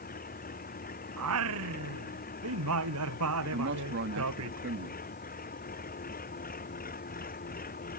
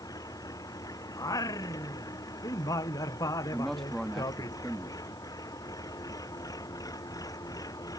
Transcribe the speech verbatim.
In meiner Badewanne, da bist du.